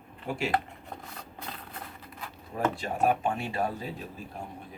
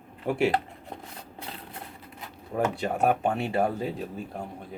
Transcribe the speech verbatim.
Okay, थोड़ा ज़्यादा पानी डाल दे, जल्दी काम हो जाए।